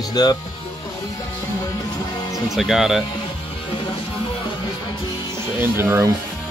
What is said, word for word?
used up since I got it. It's the engine room.